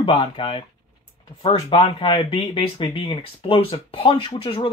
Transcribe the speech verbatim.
Bankai. The first Bankai be basically being an explosive punch, which is really